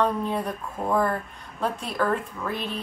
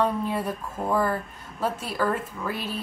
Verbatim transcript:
near the core. Let the earth radiate